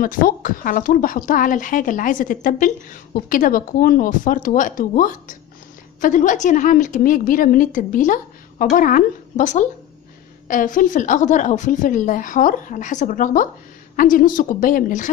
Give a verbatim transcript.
ما تفك على طول بحطها على الحاجة اللي عايزة تتبل، وبكده بكون وفرت وقت وجهد. فدلوقتي انا هعمل كمية كبيرة من التتبيلة عبارة عن بصل، فلفل اخضر او فلفل حار على حسب الرغبة، عندي نص كوباية من الخل